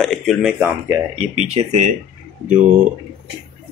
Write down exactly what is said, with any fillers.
Actual में काम क्या है। ये पीछे से जो